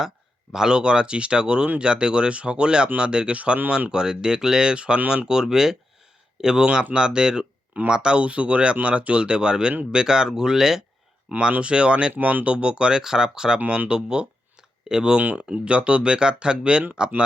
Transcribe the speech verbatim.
ভালো করার চেষ্টা করুন, যাতে করে সকলে আপনাদেরকে সম্মান করে, দেখলে সম্মান করবে এবং আপনাদের মাথা উঁচু করে আপনারা চলতে পারবেন। বেকার ঘুরলে মানুষে অনেক মন্তব্য করে, খারাপ খারাপ মন্তব্য, এবং যত বেকার থাকবেন আপনার